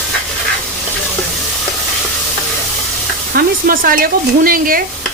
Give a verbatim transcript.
हम इस मसाले को भूनेंगे